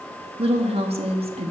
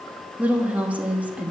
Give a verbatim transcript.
little houses and